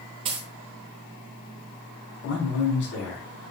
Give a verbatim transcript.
Glenn Williams there.